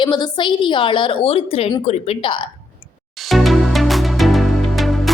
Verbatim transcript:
எமது செய்தியாளர் ஒருத்திரன் குறிப்பிட்டார்.